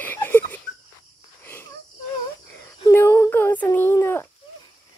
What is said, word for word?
No, Ghosanino.